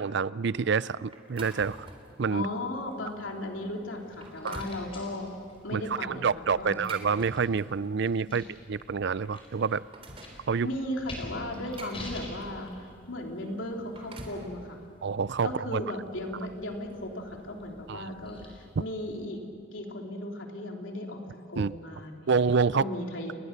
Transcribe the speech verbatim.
ดัง บี ที เอส อะไม่แน่ใจมันอ๋อบางทันอันนี้รู้จักค่ะแต่ว่าเราก็ไม่มันได้ช่วงที่ฟังมันดรอปดรอปไปนะแบบว่าไม่ค่อยมีคนไม่มีค่อยมีผลงานหรือเปล่าหรือว่าแบบเขายุบมีค่ะแต่ว่าด้วยความที่แบบว่าเหมือนเมมเบอร์เขาเข้ากรมอะค่ะอ๋อเข้าก็กระบวนการคือแบบยังไม่ยังไม่ครบอะค่ะก็เหมือนแบบว่าก็มีอีกกี่คนไม่รู้ค่ะที่ยังไม่ได้ออกจากกรอืมมมาอะไรวงเงี้ยค่ะก็วงเขามีทยอย